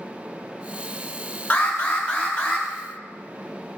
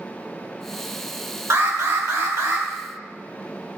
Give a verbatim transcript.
(no speech)